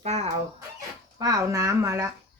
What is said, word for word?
ป้าเอาป้าเอาน้ำมาละ